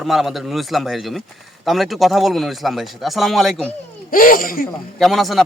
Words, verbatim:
আমাদের নুরুল ইসলাম ভাইয়ের জমি। তো আমরা একটু কথা বলবো নুরুল ইসলাম ভাইয়ের সাথে। আসসালামু আলাইকুম। কেমন আছেন